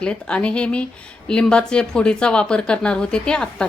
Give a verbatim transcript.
टाकलेत आणि हे मी लिंबाचे फोडीचा वापर करणार होते ते आत्ता